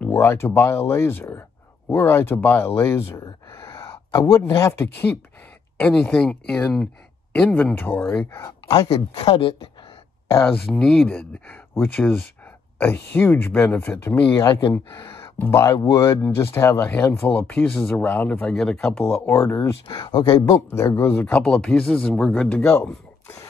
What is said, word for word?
were I to buy a laser, were I to buy a laser, I wouldn't have to keep anything in inventory. I could cut it as needed, which is a huge benefit to me. I can buy wood and just have a handful of pieces around. If I get a couple of orders, okay, boom, there goes a couple of pieces and we're good to go.